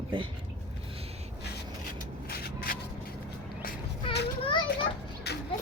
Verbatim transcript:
Okay.